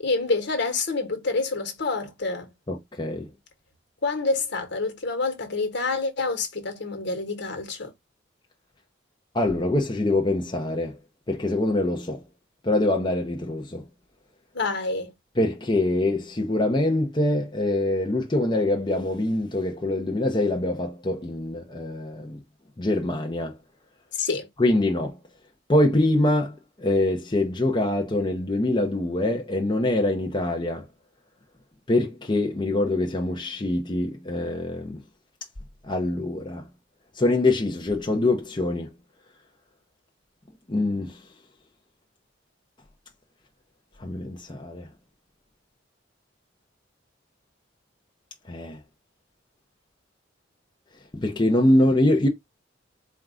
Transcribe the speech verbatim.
Io invece adesso mi butterei sullo sport. Ok. Quando è stata l'ultima volta che l'Italia ha ospitato i mondiali di calcio? Allora, questo ci devo pensare, perché secondo me lo so, però devo andare a ritroso. Vai. Perché sicuramente eh, l'ultimo mondiale che abbiamo vinto, che è quello del duemilasei, l'abbiamo fatto in eh, Germania, Sì, quindi no. Poi prima eh, si è giocato nel duemiladue e non era in Italia, perché mi ricordo che siamo usciti. ehm, allora, sono indeciso, cioè, ho due opzioni. Mm, fammi pensare. Eh, perché non, non- io, io